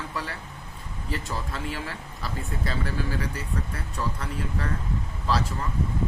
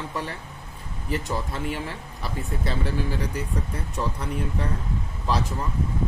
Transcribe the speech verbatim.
Example है। ये चौथा नियम है, आप इसे कैमरे में मेरे देख सकते हैं। चौथा नियम का है पांचवा,